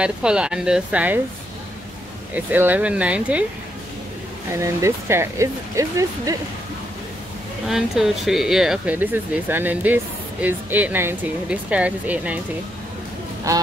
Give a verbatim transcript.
white color and the size is eleven ninety. And then this chart is is this, this one two three, yeah, okay, this is this, and then this is eight ninety. This carrot is eight ninety.